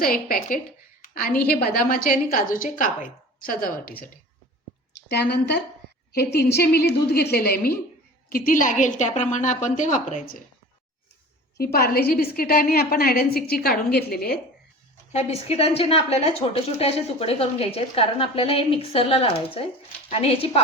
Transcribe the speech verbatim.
एक पॅकेट आणि हे बदामाचे आणि काजूचे काप आहेत सजावटीसाठी. त्यानंतर हे तीनशे मिली दूध घेतलेलं आहे मी. किती लागेल त्याप्रमाणे आपण ते वापरायचं. ही पार्लेजी बिस्किट आणि आपण हाईड अँड सीकची काढून घेतलेली आहेत. ह्या बिस्किटांचे ना आपल्याला छोटे छोटे असे तुकडे करून घ्यायचे आहेत कारण आपल्याला हे मिक्सरला लावायचं आहे आणि ह्याची